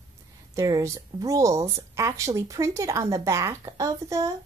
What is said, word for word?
There's rules actually printed on the back of the